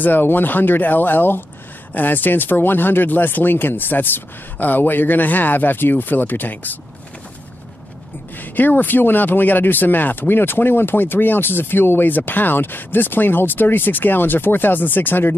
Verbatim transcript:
a one hundred L L. Uh, it stands for one hundred less Lincolns. That's uh, what you're going to have after you fill up your tanks. Here we're fueling up and we got to do some math. We know twenty-one point three ounces of fuel weighs a pound. This plane holds thirty-six gallons or four thousand six hundred